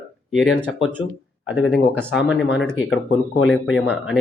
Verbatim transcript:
Area అని చెప్పొచ్చు. అదేవిధంగా ఒక సామాన్య మానవుడికి ఇక్కడ కొనుక్కోలేకపోయామా అనే